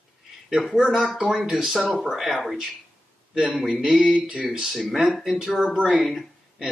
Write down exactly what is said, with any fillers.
If we're not going to settle for average, then we need to cement into our brain